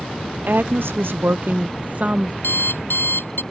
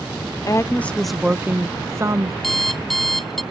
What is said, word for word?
Agnes was working some